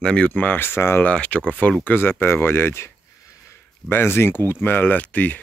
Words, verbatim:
nem jut más szállás, csak a falu közepe, vagy egy benzinkút melletti